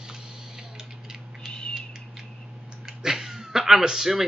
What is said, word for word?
I'm assuming